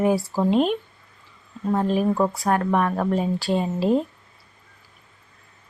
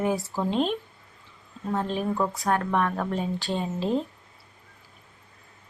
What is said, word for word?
వేసుకొని మళ్ళీ ఇంకొకసారి బాగా బ్లెండ్ చేయండి.